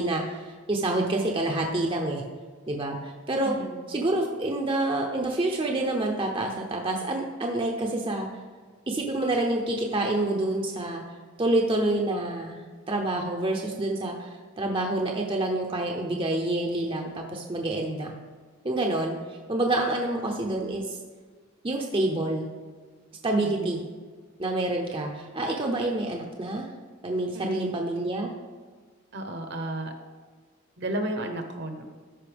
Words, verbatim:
na yung sahod kasi kalahati lang eh, di ba? Pero siguro in the in the future din naman tataas at tataas. Un- unlike kasi sa isipin mo na lang yung kikitain mo dun sa tuloy-tuloy na trabaho versus dun sa trabaho na ito lang yung kaya ibigay yearly lang tapos mag-e-end na. Yung ganon. Kumbaga ang ano mo kasi dun is yung stable, stability na meron ka. Ah, ikaw ba ay may anak na? May sariling pamilya? Oo, ah, dalawa yung anak ko, no?